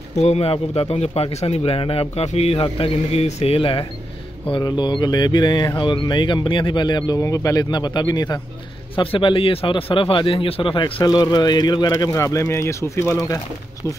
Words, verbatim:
वो मैं आपको बताता हूँ, जो पाकिस्तानी ब्रांड है अब काफ़ी हद तक इनकी सेल है और लोग ले भी रहे हैं। और नई कंपनियाँ थी पहले, अब लोगों को पहले इतना पता भी नहीं था। सबसे पहले ये सर्फ आ जाए, ये सर्फ एक्सेल और एरियल वगैरह के मुकाबले में है ये सूफ़ी वालों का। सूफ़ी